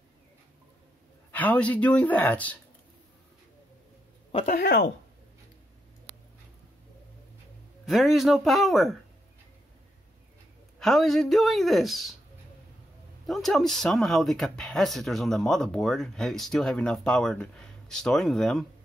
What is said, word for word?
How is he doing that? What the hell? There is no power. How is it doing this? Don't tell me somehow the capacitors on the motherboard have, still have enough power storing them.